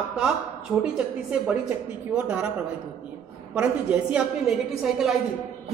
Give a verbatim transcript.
आपका छोटी चकती से बड़ी चकती की ओर धारा प्रवाहित होती है। परंतु जैसी आपकी नेगेटिव साइकिल आई थी